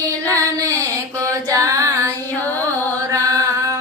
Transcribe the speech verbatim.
मिलन को जाई हो